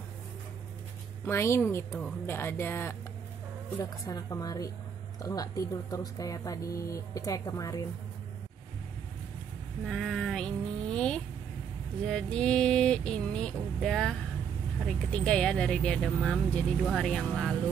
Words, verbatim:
main gitu, udah ada udah kesana kemari, nggak tidur terus kayak tadi kayak kemarin. Nah ini jadi ini udah hari ketiga ya dari dia demam, jadi dua hari yang lalu